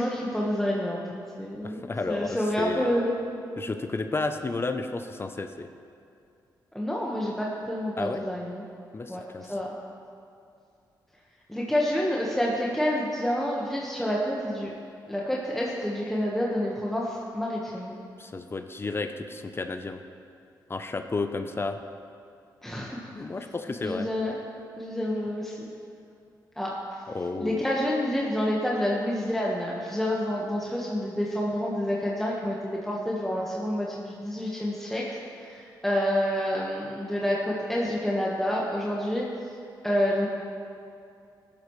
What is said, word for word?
qui portent des araignées, en fait. Alors, c'est un peu... Je te connais pas à ce niveau-là, mais je pense que c'est un C S C. Non, moi j'ai pas complètement peur ah ouais des araignées. Bah, ouais, ça va. Les Cajuns, aussi appelés Canadiens, vivent sur la côte, du... la côte est du Canada dans les provinces maritimes. Ça se voit direct qu'ils sont Canadiens. Un chapeau comme ça. Moi je pense que c'est vrai. Je dirais aussi. Ah. Oh. Les Cajuns vivent dans l'état de la Louisiane. Plusieurs d'entre eux sont des descendants des Acadiens qui ont été déportés durant la seconde moitié du dix-huitième siècle euh, de la côte est du Canada. Aujourd'hui, euh,